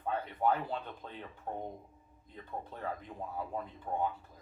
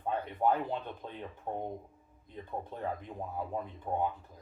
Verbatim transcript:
If I, if I want to play a pro, be a pro player, I'd be one. I want to be a pro hockey player.